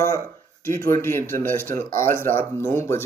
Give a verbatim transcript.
T twenty international आज रात नौ बजे